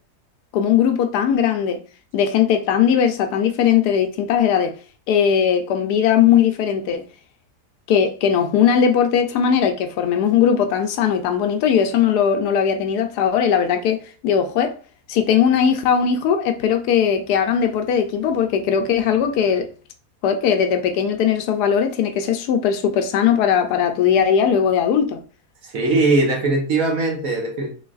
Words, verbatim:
como un grupo tan grande de gente tan diversa, tan diferente, de distintas edades, eh, con vidas muy diferentes, que, que nos una el deporte de esta manera y que formemos un grupo tan sano y tan bonito, yo eso no lo, no lo había tenido hasta ahora y la verdad que digo, joder, si tengo una hija o un hijo, espero que, que hagan deporte de equipo porque creo que es algo que, joder, que desde pequeño tener esos valores tiene que ser súper, súper sano para, para tu día a día luego de adulto. Sí, definitivamente.